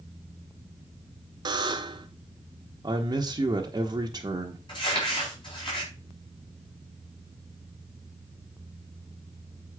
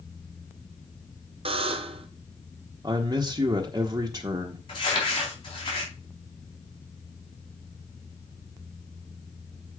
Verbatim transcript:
I miss you at every turn.